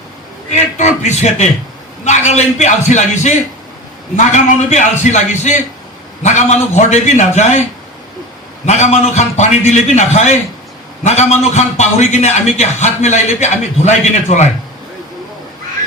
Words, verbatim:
পেটৰ পিছতে নাগালেণ্ড আলচি লাগিছে, নাগা মানুহ আলচি লাগিছে, নাগা মানুহ ঘৰতে বি নাযায়, নাগা মানুহ খান পানী দিলে বি নাখায়, নাগা মানুহ খান পাহৰি কিনে আমি কি হাত মিলাইলে বি আমি ধুলাই কিনে চলাই।